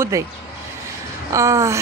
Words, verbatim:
Куди? А,